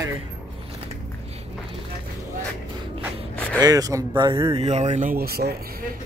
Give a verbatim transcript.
Hey, it's gonna be right here. You already know what's up.